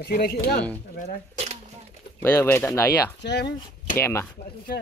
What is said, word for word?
Xin này chị nhá. Ừ. Về đây. Bây giờ về tận đấy à? Chém. Chém à?